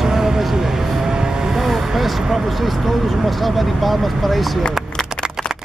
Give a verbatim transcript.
Senhora brasileira. Então eu peço para vocês todos uma salva de palmas para esse ano.